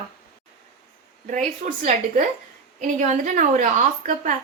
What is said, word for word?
dry fruits லட்டுக்கு இன்றைக்கி வந்துட்டு நான் ஒரு ஆஃப் கப்